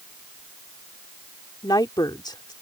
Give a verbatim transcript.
Night birds